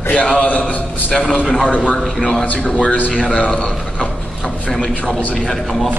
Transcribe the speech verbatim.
Yeah, uh, Stefano's been hard at work, you know, on Secret Warriors. He had a, a couple, couple family troubles that he had to come off